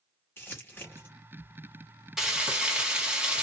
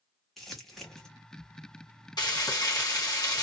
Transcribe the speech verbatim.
(no speech)